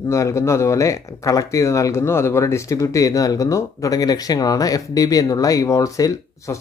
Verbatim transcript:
നൽകുന്നു, അതുപോലെ കളക്ട് ചെയ്ത് നൽകുന്നു, അതുപോലെ ഡിസ്ട്രിബ്യൂട്ട് ചെയ്ത് നൽകുന്നു തുടങ്ങിയ ലക്ഷ്യങ്ങളാണ് എഫ് ഡി ബി എന്നുള്ള ഈ ഹോൾസെയിൽ